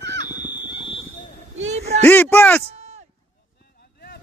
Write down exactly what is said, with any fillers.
Y pas.